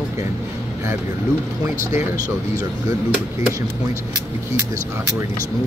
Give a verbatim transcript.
And have your lube points there. So these are good lubrication points to keep this operating smooth.